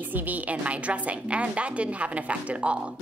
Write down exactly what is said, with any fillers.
C V in my dressing, and that didn't have an effect at all.